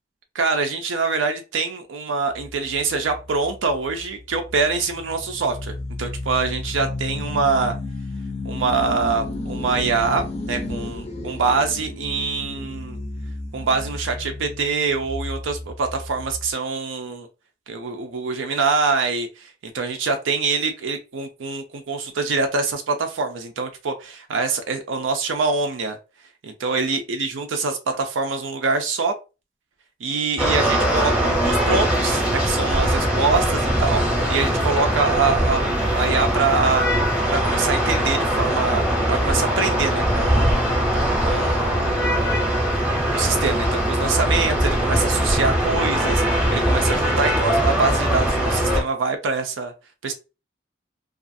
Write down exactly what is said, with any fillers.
Cara, a gente na verdade tem uma inteligência já pronta hoje que opera em cima do nosso software. Então, tipo, a gente já tem uma uma uma I A, né, com, com base em com base no ChatGPT ou em outras plataformas que são que é o o Google Gemini. Então a gente já tem ele, ele com, com, com consulta direta a essas plataformas. Então, tipo, a essa, é- o nosso chama Omnia. Então ele, ele junta essas plataformas num lugar só e, e a gente coloca os prompts, né, que são as respostas e tal, e a gente coloca a, a, o- a I A para para começar a entender de forma, para começar a aprender, né, com, com, com o sistema. Então, com os lançamentos, ele começa a associar coisas, ele começa a juntar, então a base de dados do sistema vai para essa,